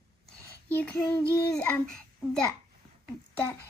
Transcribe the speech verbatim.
You can use um the the